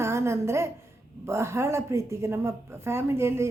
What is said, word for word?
ನಾನಂದರೆ ಬಹಳ ಪ್ರೀತಿಗೆ ನಮ್ಮ ಫ್ಯಾಮಿಲಿಯಲ್ಲಿ